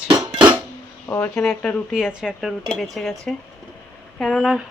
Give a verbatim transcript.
ও এখানে একটা রুটি আছে, একটা রুটি বেঁচে গেছে, কেননা